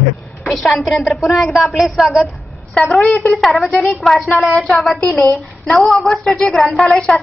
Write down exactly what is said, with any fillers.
विश्रांतीनंतर पुन्हा एकदा आपले स्वागत। सागरोळी येथील सार्वजनिक वाचनालयाच्या वतीने नऊ ऑगस्ट रोजी ग्रंथालय